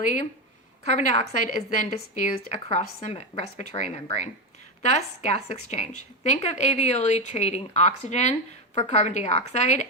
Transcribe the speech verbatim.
Carbon dioxide is then diffused across the respiratory membrane. Thus, gas exchange. Think of alveoli trading oxygen for carbon dioxide